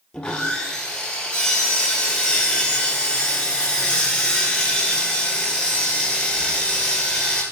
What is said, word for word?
(no speech)